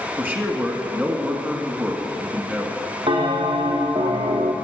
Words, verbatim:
For sheer work, no worker in the world can compare.